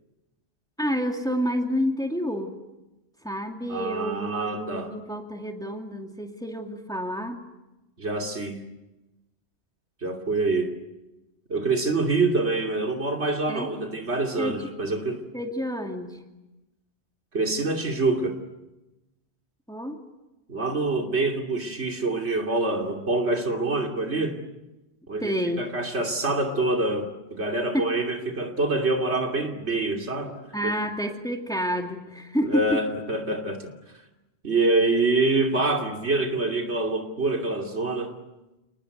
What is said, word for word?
Ah, eu sou mais do interior, sabe? Eu Ah, moro tá. em Volta Redonda, não sei se você já ouviu falar. Já sim, já fui aí. Eu cresci no Rio também, mas eu não moro mais lá não, É? ainda tem vários Você é anos. de, Mas eu cre- você é de onde? cresci na Tijuca, Ó, lá no meio do Buchicho, onde rola o polo gastronômico ali, onde fica a sei. cachaçada toda. A galera boêmia fica toda ali, eu morava bem no meio, sabe? Ah, tá explicado. É. E aí, pá, vivia naquilo ali, aquela loucura, aquela zona.